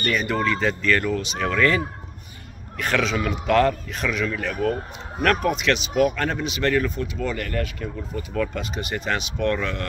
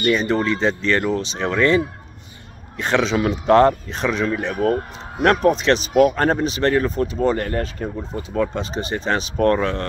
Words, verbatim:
اللي عنده وليدات ديالو صغيورين يخرجهم من الدار، يخرجهم يلعبوا نيمبورط كال سبور. انا بالنسبه لي الفوتبول، علاش كنقول فوتبول؟ باسكو سي ان سبور